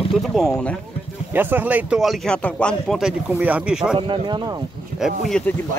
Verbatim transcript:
Tudo bom, né? E essas leitoas ali que já tá quase no ponto aí de comer as bichas, olha. Não é minha não. É bonita demais.